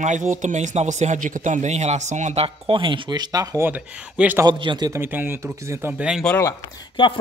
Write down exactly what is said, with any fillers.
Mas vou também ensinar você a dica também em relação a dar corrente, o eixo da roda. O eixo da roda dianteira também tem um truquezinho também, bora lá.